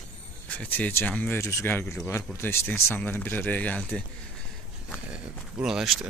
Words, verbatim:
Fethiye Cami ve Rüzgar Gölü var. Burada işte insanların bir araya geldiği, e, buralar işte